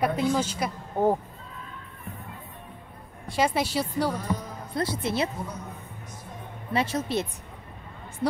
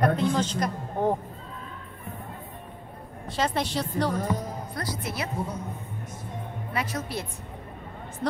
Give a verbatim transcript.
Как-то немножечко... О! Сейчас начнет снова. Слышите, нет? Начал петь. Снова...